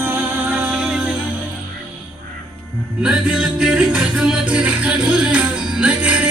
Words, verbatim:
मैं दिल तेरे कदमों तेरे कदमों